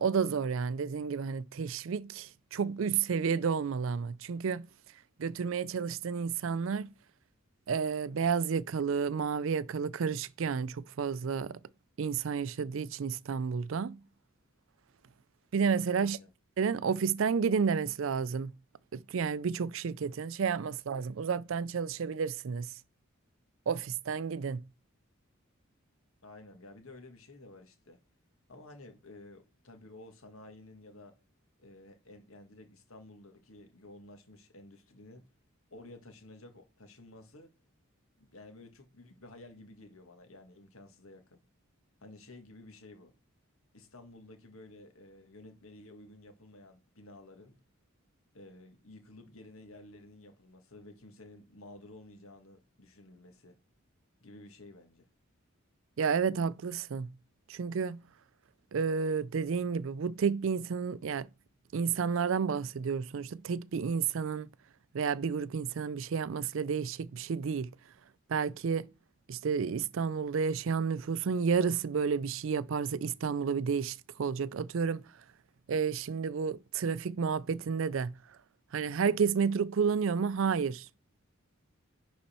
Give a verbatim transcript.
O da zor yani, dediğin gibi hani teşvik çok üst seviyede olmalı ama. Çünkü götürmeye çalıştığın insanlar e, beyaz yakalı, mavi yakalı, karışık yani, çok fazla insan yaşadığı için İstanbul'da. Bir de mesela şirketlerin ofisten gidin demesi lazım. Yani birçok şirketin şey yapması lazım. Uzaktan çalışabilirsiniz. Ofisten gidin. Aynen. Ya bir de öyle bir şey de var işte. Ama hani e, tabii o sanayinin ya da e, en- yani direkt İstanbul'daki yoğunlaşmış endüstrinin oraya taşınacak taşınması yani böyle çok büyük bir hayal gibi geliyor bana. Yani imkansıza yakın. Hani şey gibi bir şey bu. İstanbul'daki böyle e, yönetmeliğe uygun yapılmayan binaların e, yıkılıp yerine yerlerinin yapılması ve kimsenin mağdur olmayacağını düşünülmesi gibi bir şey bence. Ya evet, haklısın. Çünkü e, dediğin gibi bu tek bir insanın, yani insanlardan bahsediyoruz sonuçta. Tek bir insanın veya bir grup insanın bir şey yapmasıyla değişecek bir şey değil. Belki işte İstanbul'da yaşayan nüfusun yarısı böyle bir şey yaparsa İstanbul'da bir değişiklik olacak. Atıyorum, e, şimdi bu trafik muhabbetinde de hani herkes metro kullanıyor mu? Hayır.